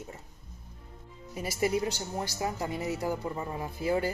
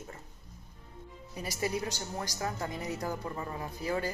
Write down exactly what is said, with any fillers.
libro. En este libro se muestran, también editado por Barbara Fiore,